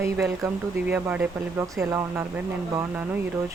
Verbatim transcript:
Welcome to Divya Badepalli blogs. ఎలా ఉన్నారు మీరు? నేను బాగున్నాను. ఈరోజు